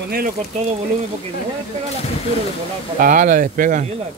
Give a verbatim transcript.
Ponerlo con todo volumen porque no despega la pintura de volar para ah, la despega. Sí, la